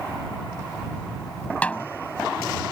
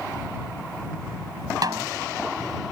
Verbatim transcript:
(no speech)